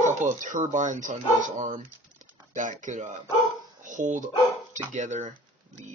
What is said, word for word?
a couple of turbines under his arm that could uh, hold together the